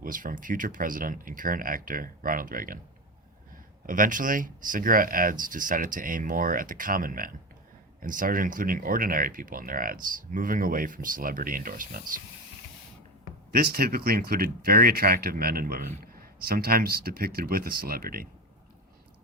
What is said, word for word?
was from future president and current actor Ronald Reagan. Eventually, cigarette ads decided to aim more at the common man, and started including ordinary people in their ads, moving away from celebrity endorsements. This typically included very attractive men and women, sometimes depicted with a celebrity.